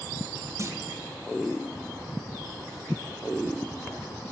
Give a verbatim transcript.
(no speech)